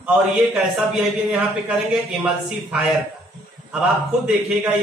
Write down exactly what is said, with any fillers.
और ये कैसा बिहेवियर यहाँ पे करेंगे, इमल्सिफायर का। अब आप खुद देखिएगा